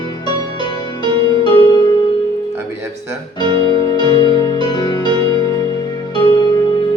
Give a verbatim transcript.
Abi F seven.